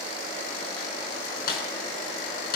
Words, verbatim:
(no speech)